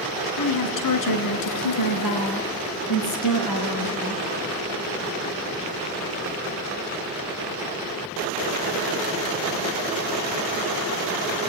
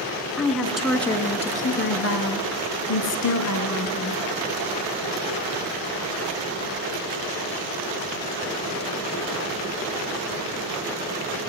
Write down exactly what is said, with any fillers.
I have tortured her to keep in the battle, and still I want her.